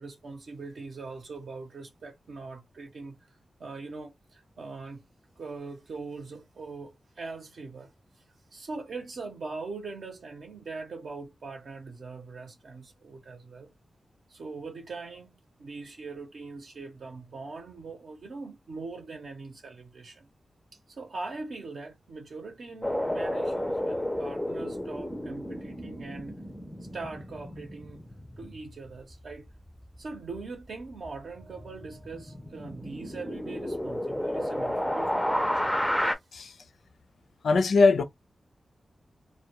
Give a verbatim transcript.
responsibility is also about respect, not treating, uh, you know, uh, c- chores uh, as favor. So it's about understanding that about partner deserve rest and support as well. So over the time, these shared routines shape the bond more, you know, more than any celebration. So I feel that maturity in marriage shows when partners stop competing and start cooperating to each others, right? So do you think modern couple discuss uh, these everyday responsibilities enough before marriage? Honestly, I don't.